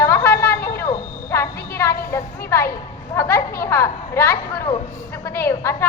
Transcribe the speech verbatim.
जवाहरलाल नेहरू, झांसी की राणी लक्ष्मीबाई, भगत सिंह, राजगुरू, सुखदेव असा